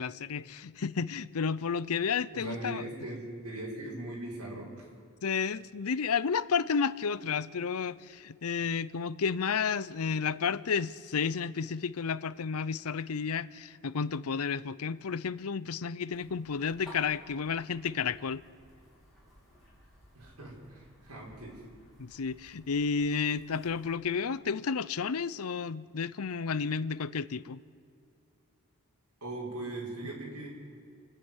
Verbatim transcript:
la serie. Pero por lo que veo, te O sea, gusta. dirías que, dirías que es muy bizarro. te- diría, algunas partes más que otras, pero eh, como que es más. Eh, la parte seis en específico es la parte más bizarra que diría a cuanto a poderes. Porque, por ejemplo, un personaje que tiene un poder de cara que vuelve a la gente caracol. Ah, ok. Sí. Y, eh, ta- pero por lo que veo, ¿te gustan los chones o ves como un anime de cualquier tipo? O pues fíjate que